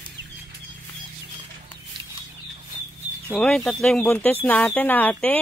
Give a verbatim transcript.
Uy, tatlo yung buntis natin, ate.